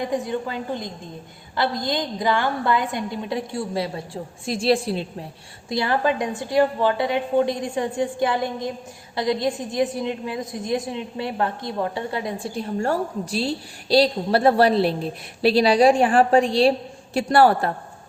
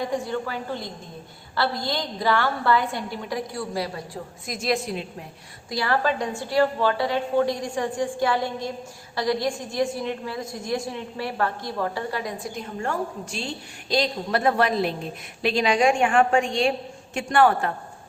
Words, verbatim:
थे zero point two लिख दिए। अब ये ग्राम बाय सेंटीमीटर क्यूब में बच्चों सीजीएस यूनिट में, तो यहाँ पर density of water at four degree Celsius क्या लेंगे, अगर ये सीजीएस यूनिट में है तो सीजीएस यूनिट में बाकी वाटर का डेंसिटी हम लोग जी एक मतलब वन लेंगे। लेकिन अगर यहाँ पर ये कितना होता